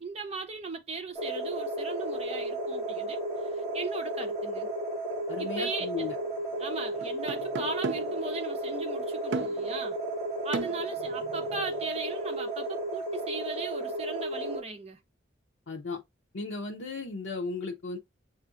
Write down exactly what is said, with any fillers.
இந்த மாதிரி நம்ம தேர்வு செய்றது ஒரு சிறந்த முறையா இருக்கும் அப்படிங்கிறது என்னோட கருத்துங்க. அருமையா இப்பயே சொன்னீங்க. ஆமா. என்னாச்சும் காலம் இருக்கும்போதே நம்ம செஞ்சு முடிச்சுக்கணும் இல்லையா? அதனால செ அப்பப்ப தேவைகள நம்ம அப்பப்ப பூர்த்தி செய்வதே ஒரு சிறந்த வழிமுறைங்க. அதான். நீங்க வந்து இந்த உங்களுக்கு வந்து